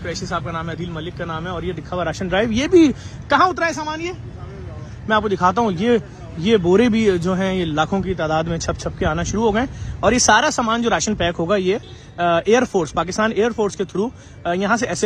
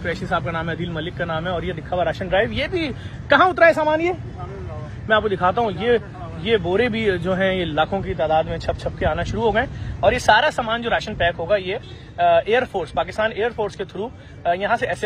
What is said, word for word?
कैसी साहब का नाम है, अदील मलिक का नाम है और ये लिखा हुआ राशन ड्राइव। ये भी कहाँ उतरा है सामान, ये मैं आपको दिखाता हूँ। ये ये बोरे भी जो हैं ये लाखों की तादाद में छप छप के आना शुरू हो गए और ये सारा सामान जो राशन पैक होगा ये एयरफोर्स, पाकिस्तान एयरफोर्स के थ्रू यहाँ से